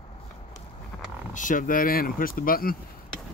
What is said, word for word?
Shove that in and push the button.